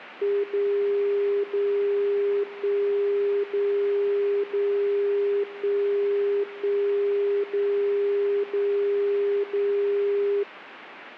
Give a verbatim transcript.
(no speech)